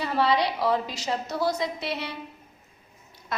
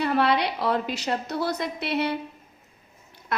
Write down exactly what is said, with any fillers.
हमारे और भी शब्द हो सकते हैं।